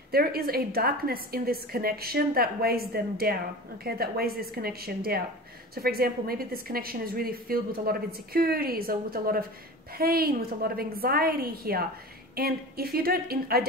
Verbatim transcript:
There is a darkness in this connection that weighs them down, okay, that weighs this connection down. So for example, maybe this connection is really filled with a lot of insecurities or with a lot of pain, with a lot of anxiety here. And if you don't in, identify